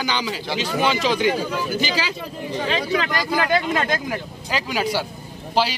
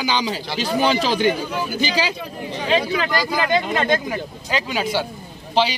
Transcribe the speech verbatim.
नाम है विष्णु मोहन चौधरी, ठीक है। एक मिनट एक मिनट एक मिनट एक मिनट एक मिनट सर, पहले